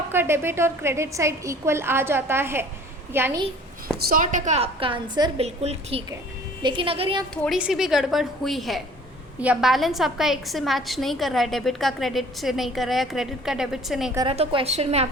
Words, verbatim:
आपका डेबिट और credit side equal आ जाता है, यानी सौ टका आपका आंसर बिल्कुल ठीक है। लेकिन अगर यहाँ थोड़ी सी भी गड़बड़ हुई है या बैलेंस आपका एक से मैच नहीं कर रहा है, डेबिट का क्रेडिट से नहीं कर रहा है या क्रेडिट का डेबिट से नहीं कर रहा है, तो क्वेश्चन में आप